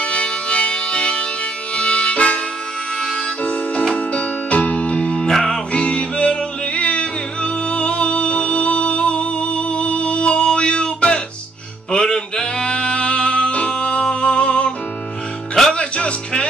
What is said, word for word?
Now he better leave you. Oh, you best put him down, 'cause I just can't.